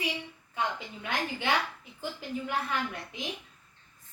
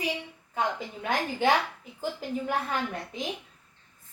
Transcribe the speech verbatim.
sin. Kalau penjumlahan juga ikut penjumlahan, berarti